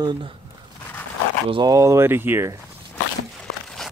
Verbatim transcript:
Goes all the way to here.